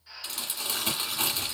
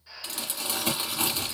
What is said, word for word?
(no speech)